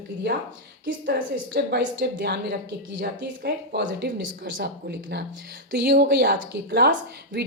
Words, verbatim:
क्रिया किस तरह से स्टेप बाय स्टेप ध्यान में रख के की जाती है, इसका एक पॉजिटिव निष्कर्ष आपको लिखना है। तो ये हो गई आज की क्लास।